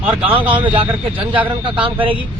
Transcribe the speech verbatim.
और गांव गांव में जाकर के जन जागरण का काम करेगी।